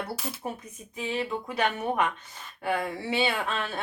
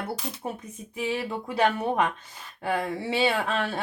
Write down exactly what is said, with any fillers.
beaucoup de complicité, beaucoup d'amour, euh, mais euh, un,